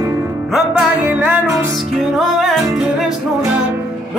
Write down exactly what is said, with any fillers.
No apaguen la luz, quiero verte desnuda.